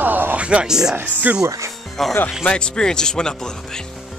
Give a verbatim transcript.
Oh, nice. Yes. Good work. All right. Uh, my experience just went up a little bit.